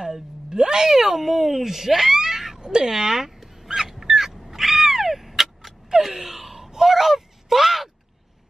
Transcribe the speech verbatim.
Damn, moonshine. Who the fuck